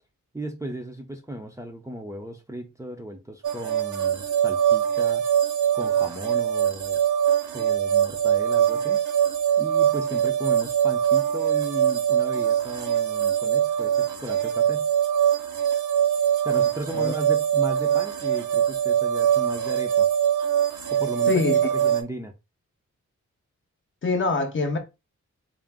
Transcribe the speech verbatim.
Y después de eso sí pues comemos algo como huevos fritos revueltos con salchicha, con jamón o, o mortadela, algo así. Y pues siempre comemos pancito y una bebida con, con leche, puede ser chocolate o café. O sea, nosotros somos más de, más de pan y creo que ustedes allá son más de arepa. O por lo menos aquí Sí, en la sí, región andina. sí, no, aquí en Venezuela